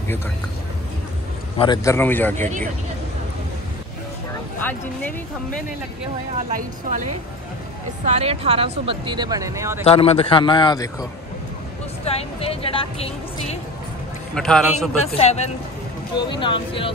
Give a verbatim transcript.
ਅੱਗੇ ਤੱਕ ਮਾਰ ਇੱਧਰ ਨੂੰ ਵੀ ਜਾ ਕੇ ਅੱਗੇ ਆ ਜਿੰਨੇ ਵੀ ਖੰਭੇ ਨੇ ਲੱਗੇ ਹੋਏ ਆ ਲਾਈਟਸ ਵਾਲੇ ਇਹ ਸਾਰੇ ਅਠਾਰਾਂ ਸੌ ਬੱਤੀ ਦੇ ਬਣੇ ਨੇ। ਔਰ ਤੁਹਾਨੂੰ ਮੈਂ ਦਿਖਾਣਾ ਆ ਦੇਖੋ ਉਸ ਟਾਈਮ ਤੇ ਜਿਹੜਾ ਕਿੰਗ ਸੀ ਅਠਾਰਾਂ ਸੌ ਬੱਤੀ ਜੋ ਵੀ ਨਾਮ ਸੀ